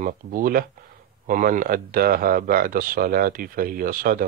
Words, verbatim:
مقبولة، ومن أداها بعد الصلاة فهي صدقة.